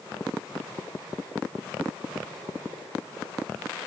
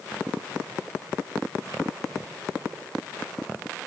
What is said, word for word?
(no speech)